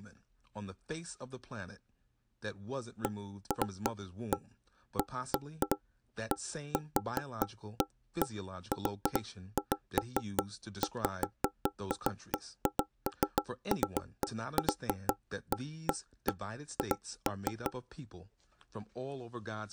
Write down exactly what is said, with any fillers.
on the face of the planet that wasn't removed from his mother's womb, but possibly that same biological, physiological location that he used to describe those countries. For anyone to not understand that these divided states are made up of people from all over God's